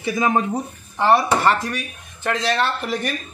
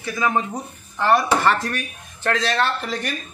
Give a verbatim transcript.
कितना मजबूत और हाथी भी चढ़ जाएगा तो, लेकिन